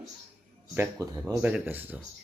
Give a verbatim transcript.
Bag কোথায় বাবা? ব্যাগের কাছে যাও।